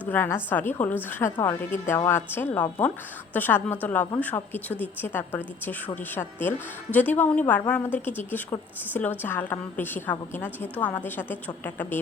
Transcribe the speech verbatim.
গুঁড়া না সরি হলুদ গুঁড়া তো অলরেডি দেওয়া আছে, লবণ তো স্বাদ মতো লবণ সব কিছু দিচ্ছে। তারপরে দিচ্ছে সরিষার তেল। যদিও বা উনি বারবার আমাদেরকে জিজ্ঞেস করতেছিল ঝালটা আমরা বেশি খাবো কিনা, যেহেতু আমাদের সাথে ছোট্ট একটা